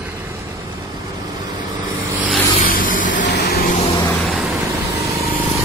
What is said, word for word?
(no speech)